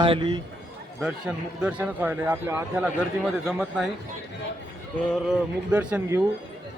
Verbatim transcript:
आली दर्शन मुखदर्शनच व्हायला आपल्या आत्याला गर्दीमध्ये जमत नाही, तर मुखदर्शन घेऊ